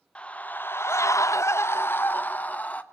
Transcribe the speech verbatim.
(no speech)